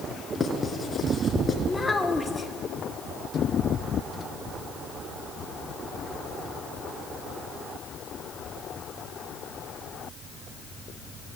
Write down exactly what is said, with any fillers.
Mouse.